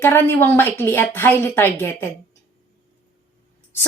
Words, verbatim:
karaniwang maikli at highly targeted.